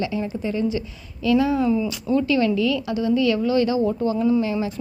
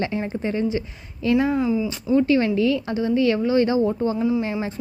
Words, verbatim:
எனக்கு தெரிஞ்சு. ஏன்னா ஊட்டி வண்டி அது வந்து எவ்வளோ இதாக ஓட்டுவாங்கன்னு மே மேக்ஸிமம்